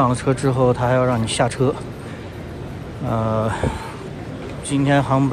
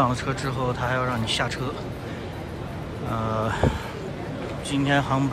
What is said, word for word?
上了车之后，他还要让你下车。呃，今天航班。